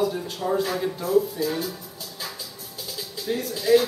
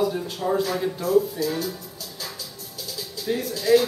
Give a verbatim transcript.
Charged like a dope fiend. These